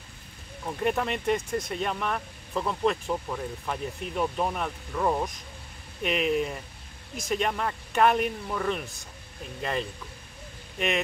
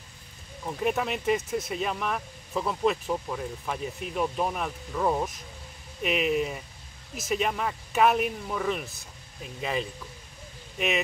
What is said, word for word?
Concretamente este se llama, fue compuesto por el fallecido Donald Ross eh, y se llama Calin Morrunsa en gaélico. Eh,